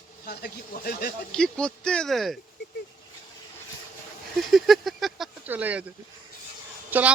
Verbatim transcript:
কি করতে দে চলে গেছে।